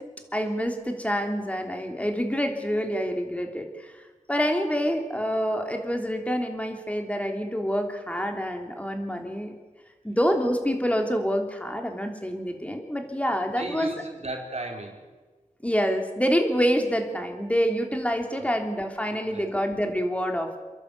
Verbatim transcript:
I missed the chance and I, I regret, really, I regret it. But anyway, uh, it was written in my fate that I need to work hard and earn money. Though those people also worked hard, I'm not saying they didn't, but yeah, They that was, used that timing. yes, they didn't waste that time. They utilized it and uh, finally they got the reward of.